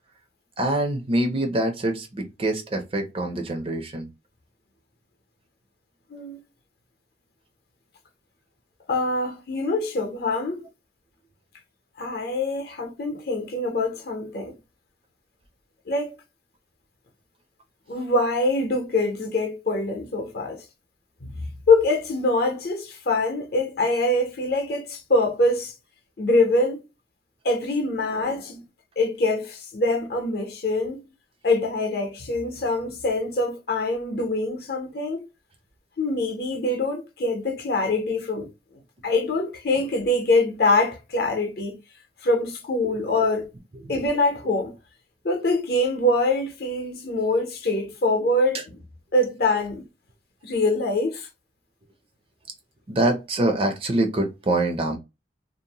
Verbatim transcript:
And maybe that's its biggest effect on the generation. Uh, you know, Shubham, I have been thinking about something. Like, why do kids get pulled in so fast? Look, it's not just fun. It I, I feel like it's purpose driven. Every match, it gives them a mission, a direction, some sense of I'm doing something. Maybe they don't get the clarity from, I don't think they get that clarity from school or even at home. But the game world feels more straightforward uh, than real life. That's uh, actually a good point, um.